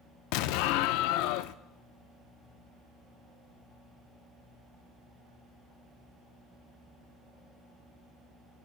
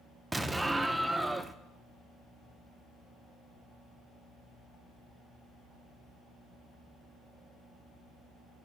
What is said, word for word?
(no speech)